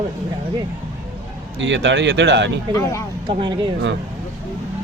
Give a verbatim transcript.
Iya tadi ya tidak ni. Tangan ke.